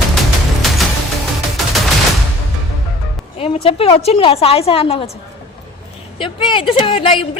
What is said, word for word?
ఏమో చెప్పి వచ్చింది కదా సాయి సాయి అన్న వచ్చి చెప్పి అయితే